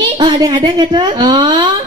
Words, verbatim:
Ada-ada gitu. Oh.